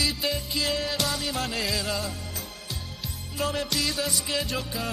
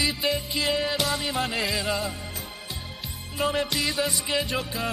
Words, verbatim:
Y te quiero a mi manera, no me pidas que yo cante.